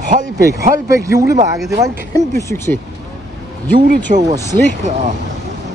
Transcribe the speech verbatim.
Holbæk, Holbæk julemarked, det var en kæmpe succes. Juletog og slik og